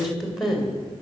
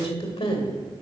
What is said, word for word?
menjatuhkan